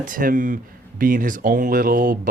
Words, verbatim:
Tim being his own little